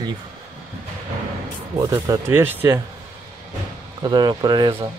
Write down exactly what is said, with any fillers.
Вот это отверстие, которое прорезал.